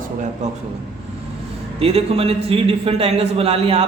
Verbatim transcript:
हो गया, अप्रॉक्स हो गया। ये देखो मैंने थ्री डिफरेंट एंगल्स बना लिए। आप